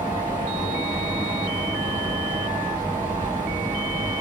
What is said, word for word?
(no speech)